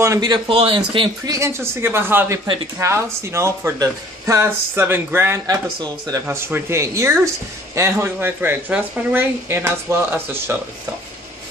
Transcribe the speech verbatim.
On a beautiful, and it's getting pretty interesting about how they played the cast, you know, for the past seven grand episodes that have passed twenty-eight years, and how we like to address, by the way, and as well as the show itself.